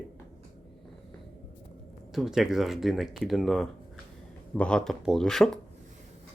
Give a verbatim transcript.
Тут, як завжди, накидано багато подушок.